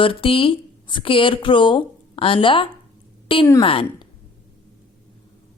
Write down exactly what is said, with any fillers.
Dorothy, Scarecrow and a Tin Man.